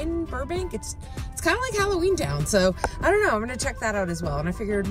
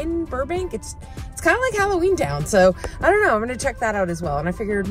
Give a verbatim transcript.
in Burbank. It's it's kind of like Halloween Town. So I don't know, I'm gonna check that out as well. And I figured